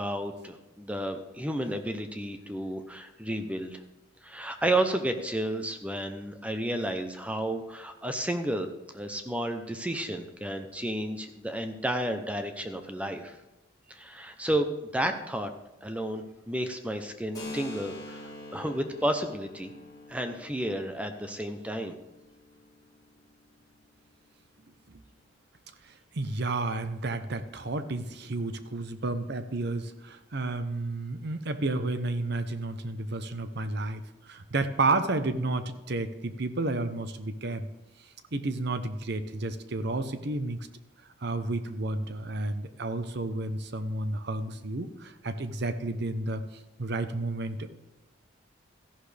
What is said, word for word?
about the human ability to rebuild. I also get chills when I realize how a single a small decision can change the entire direction of a life. So that thought alone makes my skin tingle with possibility and fear at the same time. Yeah, and that that thought is huge. Goosebump appears um, appear when I imagine alternative version of my life. That path I did not take, the people I almost became. It is not great, just curiosity mixed uh, with wonder. And also when someone hugs you at exactly then the right moment